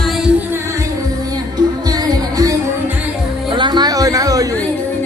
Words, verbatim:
กำลังนายเอ่ยนายเอ่ยอยู่